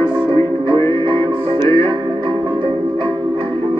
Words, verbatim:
Sweet way of saying